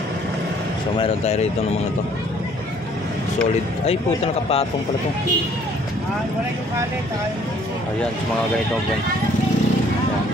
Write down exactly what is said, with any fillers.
So mayroon tayo rito ng mga to. Solid. Ay puta, nakapatong pala to. Ayan, sa mga ganito. Ayan.